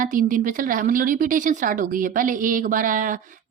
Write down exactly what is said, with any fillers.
तीन तीन पे चल रहा है, मतलब रिपीटेशन स्टार्ट हो गई है। पहले एक बार आया,